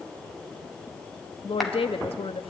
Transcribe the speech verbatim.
Lord David was one of the